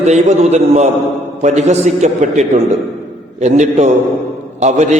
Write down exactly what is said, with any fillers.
ദൈവദൂതന്മാർ പരിഹസിക്കപ്പെട്ടിട്ടുണ്ട്. എന്നിട്ടോ അവരെ